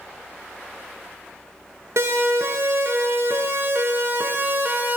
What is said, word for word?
(no speech)